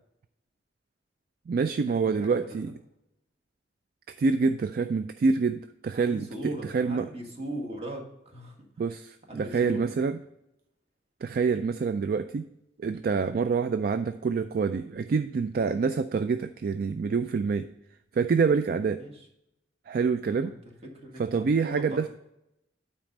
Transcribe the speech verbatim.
ماشي، ما هو دلوقتي كتير جدا، خايف من كتير جدا. تخيل تخيل ما بيصورك بص، تخيل مثلا تخيل مثلا دلوقتي انت مرة واحدة بقى عندك كل القوى دي، اكيد انت الناس هتارجتك يعني مليون في المية، فاكيد هيبقى ليك اعداء. ماشي. حلو الكلام. ما انت الفكرة ان انت فطبيعي حاجة ده. مربع.